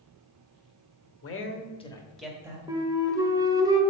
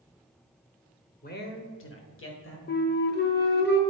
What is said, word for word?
Where did I get that?